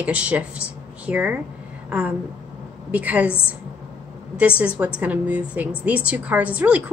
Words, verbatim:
make a shift here um, because this is what's going to move things. These two cards, it's really cool.